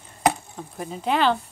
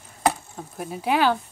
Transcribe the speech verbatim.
I'm putting it down.